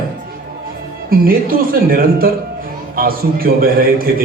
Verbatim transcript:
नेत्रों से निरंतर आंसू क्यों बह रहे थे?